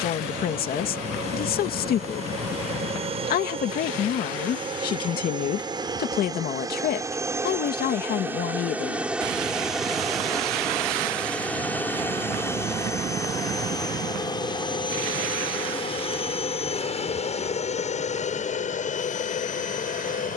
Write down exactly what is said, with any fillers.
mourned the princess. "It is so stupid." "I have a great mind," she continued, "to play them all a trick. I wish I hadn't one either."